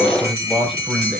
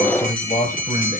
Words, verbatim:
Lost friend